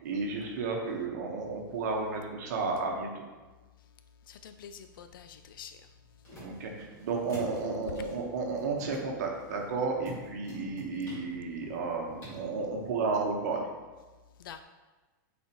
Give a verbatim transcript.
Et j'espère qu'on on pourra remettre ça à bientôt. C'est un plaisir partagé, très cher. Ok. Donc, on, on, on, on tient contact, d'accord? Et puis, euh, on, on pourra en reparler. D'accord.